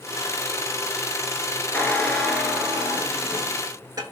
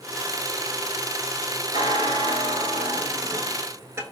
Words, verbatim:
(no speech)